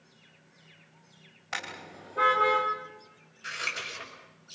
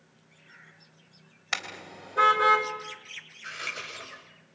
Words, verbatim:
(no speech)